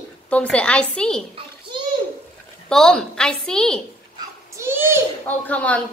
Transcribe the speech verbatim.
Tom say I see. Tom, I see. Oh, come on.